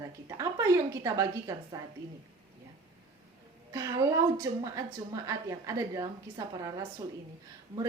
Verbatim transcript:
kita. Apa yang kita bagikan saat ini? Ya. Kalau jemaat-jemaat yang ada dalam Kisah Para Rasul ini, mereka